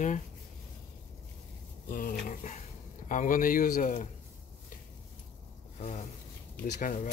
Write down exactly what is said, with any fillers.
here. And I'm gonna use a uh, this kind of